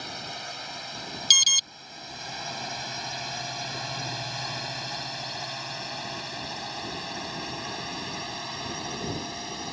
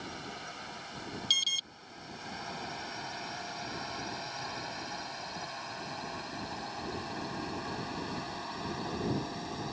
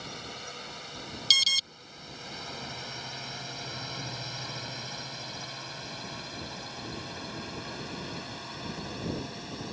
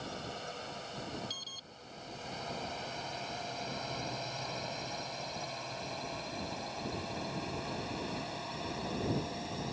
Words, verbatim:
(no speech)